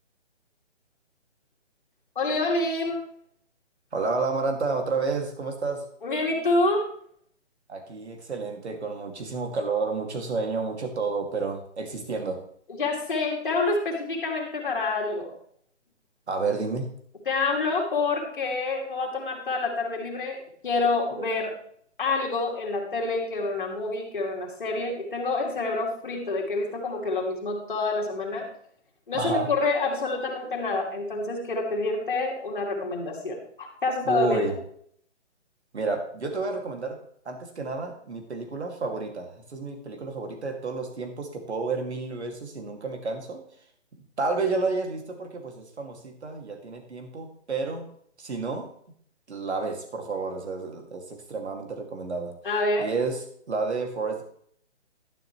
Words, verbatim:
Oli, Oli. Hola, hola Maranta, otra vez, ¿cómo estás? Bien, ¿y tú? Aquí excelente, con muchísimo calor, mucho sueño, mucho todo, pero existiendo. Ya sé, te hablo específicamente para algo. A ver, dime. Te hablo porque me voy a tomar toda la tarde libre. Quiero ver algo en la tele, quiero ver una movie, quiero ver una serie. Y tengo el cerebro frito de que he visto como que lo mismo toda la semana. No se me Ajá. ocurre absolutamente nada. Entonces quiero pedirte una recomendación. ¿Qué has estado viendo? Uy, mira, yo te voy a recomendar, antes que nada, mi película favorita. Esta es mi película favorita de todos los tiempos que puedo ver mil veces y nunca me canso. Tal vez ya la hayas visto porque pues es famosita y ya tiene tiempo, pero si no, la ves, por favor, o sea, es, es extremadamente recomendada. A Y ver. es la de Forrest.